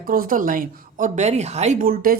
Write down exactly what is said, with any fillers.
across the line or very high voltage